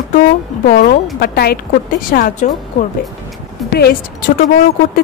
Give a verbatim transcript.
ছোট বড় বা টাইট করতে সাহায্য করবে। ব্রেস্ট ছোট বড় করতে